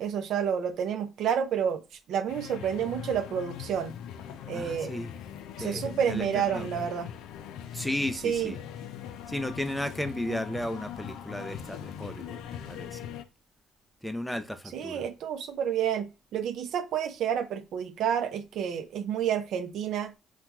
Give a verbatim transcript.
eso ya lo, lo tenemos claro, pero a mí me sorprendió mucho la producción. Ah, Eh, sí, Se de- súper del esmeraron, Eternauta. la verdad. Sí, sí, sí. Sí, Sí, no tiene nada que envidiarle a una película de estas de Hollywood, me parece. Tiene una alta sí, factura. estuvo súper bien. Lo que quizás puede llegar a perjudicar es que es muy argentina